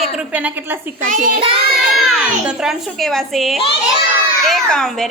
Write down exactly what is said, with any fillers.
એક રૂપિયાના કેટલા સિક્કા છે? તો ત્રણ શું કહેવાશે? એકમ.